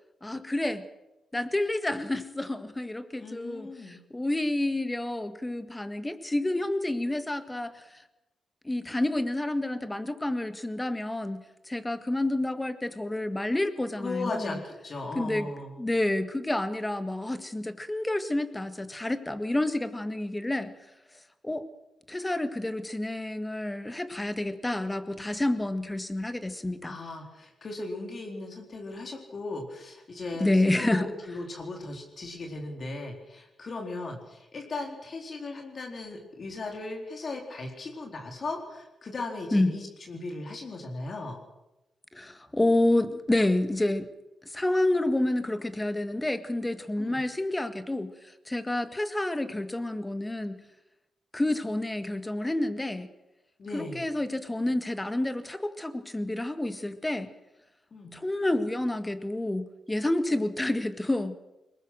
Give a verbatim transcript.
'아 그래. 난 틀리지 않았어.' 막 이렇게 좀 음. 오히려 그 반응에 지금 현재 이 회사가 이 다니고 있는 사람들한테 만족감을 준다면 제가 그만둔다고 할 때 저를 말릴 부러워하지 거잖아요. 않겠죠. 근데 어. 네 그게 아니라 막 "아 진짜 큰 결심했다. 진짜 잘했다." 뭐 이런 식의 반응이길래 '어 퇴사를 그대로 진행을 해 봐야 되겠다.'라고 다시 한번 결심을 하게 됐습니다. 아 그래서 용기 있는 선택을 하셨고 이제 네. 새로운 길로 접어더시 드시게 되는데 그러면 일단 퇴직을 한다는 의사를 회사에 밝히고 나서 그다음에 이제 음. 이직 준비를 하신 거잖아요. 어 네. 이제 상황으로 보면은 그렇게 돼야 되는데 근데 음. 정말 신기하게도 제가 퇴사를 결정한 거는 그전에 결정을 했는데 그렇게 네. 해서 이제 저는 제 나름대로 차곡차곡 준비를 하고 있을 때 음. 정말 우연하게도 예상치 못하게도